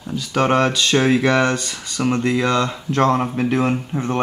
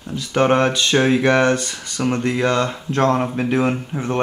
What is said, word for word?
I just thought I'd show you guys some of the uh, drawing I've been doing over the last